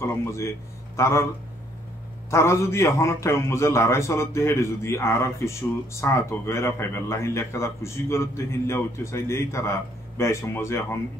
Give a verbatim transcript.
কলম যে তারার তারা যদি এখনো টাইম মজা লড়াই চলত দেহে যদি আর আর কিছু সাহাতো গেরা ফাইবার লাহিন লেখা খুশি করে দিহিলা হইতে চাইলেই তারা বেশ মজা এখন